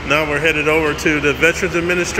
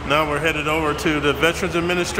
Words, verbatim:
Now we're headed over to the Veterans Administration.